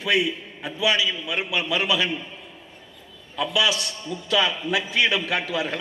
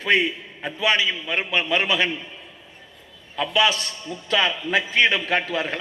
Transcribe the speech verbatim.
போய் அத்வானியின் மருமகன் அப்பாஸ் முக்தார் நக்கியிடம் காட்டுவார்கள்.